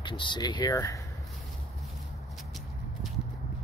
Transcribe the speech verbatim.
You can see here